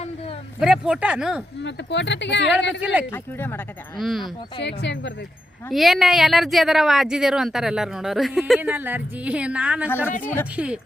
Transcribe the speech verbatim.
ಬರೇ ಫೋಟೋ ಮತ್ತೆ photo ಹೇಳ್ಬೇಕಿಲ್ಲ video ಮಾಡಕತ್ತಾ shake shake ಬರ್ತೈತಿ ಏನ ಅಲರ್ಜಿ ಅದರವ ಅಜ್ಜಿದೇರು ಅಂತಾರ ಎಲ್ಲಾರು ನೋಡೋರು ಏನ ಅಲರ್ಜಿ ನಾನು